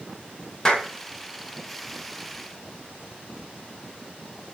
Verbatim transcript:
(no speech)